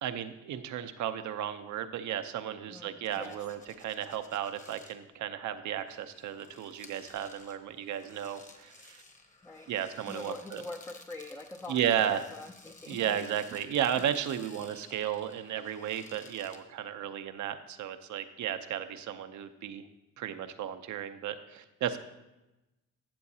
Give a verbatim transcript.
I mean, intern's probably the wrong word, but yeah, someone who's like, "Yeah, I'm willing Yes. to kinda help out if I can kinda have the access to the tools you guys have and learn what you guys know." Right. Yeah, Who someone who will wants who to. will work for free, like a volunteer Yeah. is what I'm thinking. Yeah, exactly. Yeah, eventually we wanna scale in every way, but yeah, we're kinda early in that, so it's like, yeah, it's gotta be someone who'd be pretty much volunteering, but that's